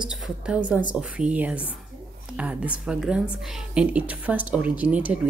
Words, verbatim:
for thousands of years, uh, this fragrance, and it first originated with